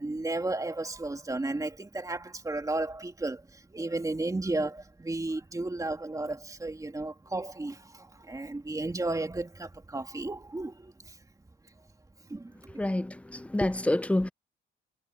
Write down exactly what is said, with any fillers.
never ever slows down. And I think that happens for a lot of people. Even in India, we do love a lot of uh, you know coffee, and we enjoy a good cup of coffee. Right. That's so true.